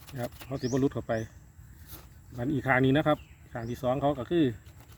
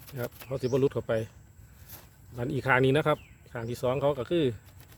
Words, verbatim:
ครับเขาสิบรุดเข้าไปบันอีกครั้งนี้นะครับครั้งที่สองเขาก็คือ